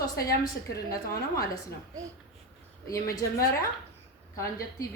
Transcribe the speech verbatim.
ሶስተኛ ምስክርነቷ ነው ማለት ነው። የመጀመሪያ ከአንጀት ቲቪ